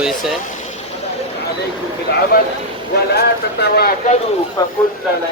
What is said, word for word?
হয়েছে